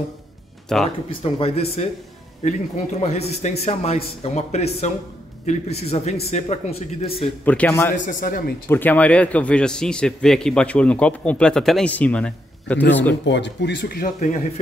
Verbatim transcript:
tá. Na hora que o pistão vai descer, ele encontra uma resistência a mais, é uma pressão que ele precisa vencer para conseguir descer, porque a necessariamente. Porque a maioria que eu vejo assim, você vê aqui, bate o olho no copo, completa até lá em cima, né? Não, não pode, por isso que já tem a referência.